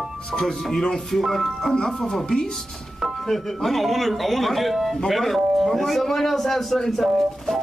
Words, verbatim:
It's because you don't feel like enough of a beast? No, I want to I want to get better. Does someone else have something to tell me?